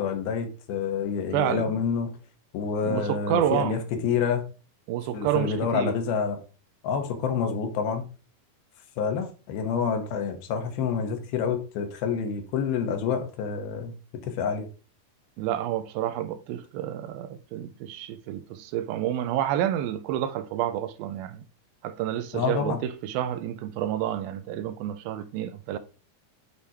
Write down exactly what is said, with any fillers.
الدايت آه، ي- يقلقوا فعلا. منه. وسكره وفي اه، الياف كتيره، وسكره فاللي مش بيدور على كتير. غذاء. اه وسكره مظبوط طبعا. فلا يعني هو الح- بصراحه في مميزات كتير قوي تخلي كل الاذواق ت- تتفق عليه. لا هو بصراحة البطيخ آه، في ال- في الش- في ال- في الصيف عموما، هو حاليا الكل دخل في بعضه أصلا يعني. حتى أنا لسه اه شايف طبعا. بطيخ في شهر، يمكن في رمضان يعني تقريبا كنا في شهر اتنين أو تلاتة.